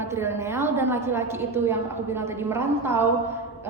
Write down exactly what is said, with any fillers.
material dan laki-laki itu yang aku bilang tadi merantau,